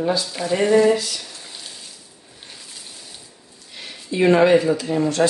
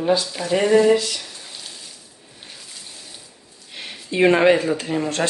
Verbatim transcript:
las paredes. Y una vez lo tenemos así,